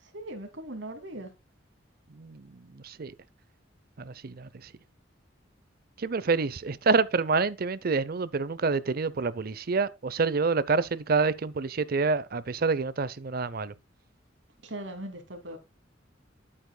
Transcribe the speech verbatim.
Sí, ve como una hormiga. Mm, no sé. Ahora sí, la verdad que sí. ¿Qué preferís? ¿Estar permanentemente desnudo pero nunca detenido por la policía? ¿O ser llevado a la cárcel cada vez que un policía te vea a pesar de que no estás haciendo nada malo? Claramente está peor.